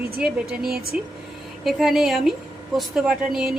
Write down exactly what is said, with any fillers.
ভিজিয়ে বেটে নিয়েছি। এখানে আমি পোস্ত বাটা নিয়ে